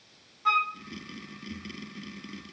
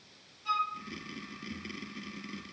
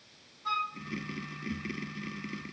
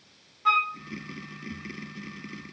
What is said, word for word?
(no speech)